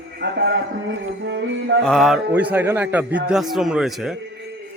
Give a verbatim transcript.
আর ওই সাইডে না একটা বৃদ্ধাশ্রম রয়েছে।